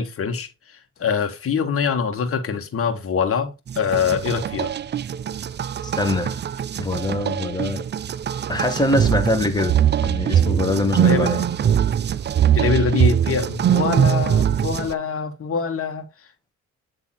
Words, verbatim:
فرنش. آه في أغنية أنا أتذكر كان اسمها فوالا. آه إيه رأيك فيها؟ استنى. فوالا فوالا. حاسس ان انا سمعتها قبل كده، يعني اسمه فوالا ده مش اللي هي غريب بت... عليا. اللي هي بتغني فيها فوالا فوالا فوالا.